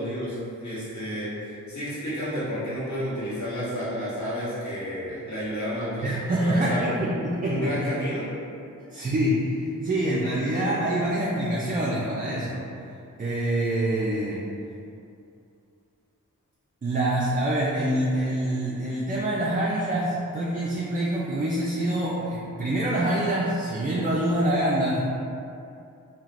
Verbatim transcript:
códigos, este, sí explican de por qué no pueden utilizar las, a- las aves que le ayudaron a, tra- a atravesar un gran camino. Sí, sí, en realidad hay varias explicaciones para eso. Eh, las, a ver, el, el- el tema de las águilas, Tolkien siempre dijo que hubiese sido, eh, primero las águilas, si bien lo ayudan a Gandalf,